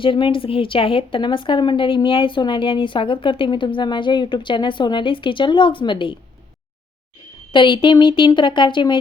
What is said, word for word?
Measurements घ्यायचे आहेत। तर नमस्कार मंडळी, मी आहे सोनाली आणि स्वागत करते मी तुमचं माझ्या यूट्यूब चॅनल सोनालीज किचन व्लॉग्समध्ये। तर इथे मी तीन प्रकारचे